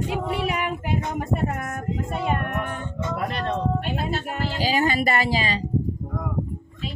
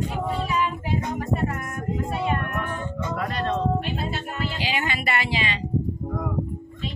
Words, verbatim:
Simple lang, pero masarap, masaya. Ayan ang handa niya.